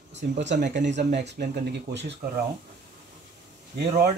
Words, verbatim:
Simple सा mechanism मैं explain करने की कोशिश कर रहा हूँ। ये रॉड